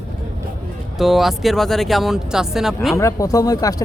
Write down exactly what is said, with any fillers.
তো আজকের বাজারে কেমন চাচ্ছেন আপনি? আমরা প্রথম ওই কাস্টমার